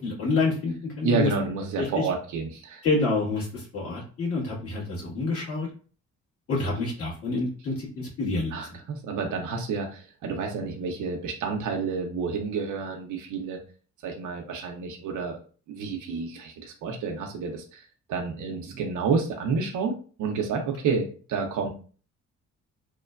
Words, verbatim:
online finden können. Du Ja, musst genau, du musst ja vor richtig Ort gehen. genau, musstest vor Ort gehen und habe mich halt da so umgeschaut und habe mich davon im Prinzip inspirieren Ach lassen. krass, aber dann hast du ja ah, du weißt ja nicht, welche Bestandteile wohin gehören, wie viele, sage ich mal, wahrscheinlich oder wie wie kann ich mir das vorstellen? Hast du dir das dann ins Genaueste angeschaut und gesagt: „Okay, da kommt“